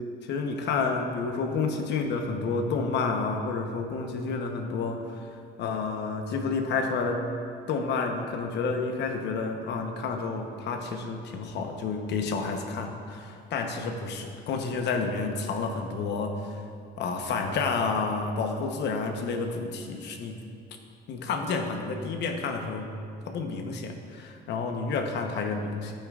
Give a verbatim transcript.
其实你看，比如说宫崎骏的很多动漫啊，或者说宫崎骏的很多呃吉卜力拍出来的动漫，你可能觉得一开始觉得啊，你看了之后，它其实挺好，就给小孩子看的。但其实不是，宫崎骏在里面藏了很多啊反战啊、保护自然之类的主题，是你你看不见它，你在第一遍看的时候它不明显，然后你越看它越明显。